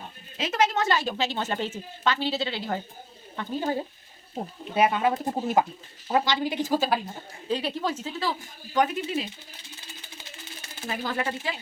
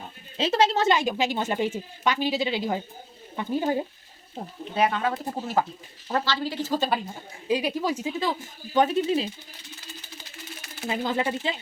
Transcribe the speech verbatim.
এই তো ম্যাগি মশলা, এই তো ম্যাগি মশলা পেয়েছি, পাঁচ মিনিটে যেটা রেডি হয়। পাঁচ মিনিট হয় রে? ও দেখ, আমরা হচ্ছে কুকুরনি পাখি, আমরা পাঁচ মিনিটে কিছু করতে পারি না। এই রে কি বলছিস, একটু তো পজিটিভ দিনে ম্যাগি মশলাটা দিচ্ছে।